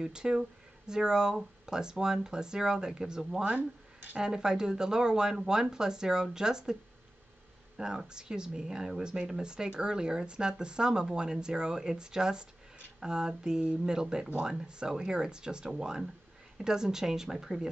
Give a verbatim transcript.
two, zero plus one plus zero, that gives a one. And if I do the lower one, one plus zero, just the, now excuse me, I was made a mistake earlier. It's not the sum of one and zero, it's just uh, the middle bit one. So here it's just a one. It doesn't change my previous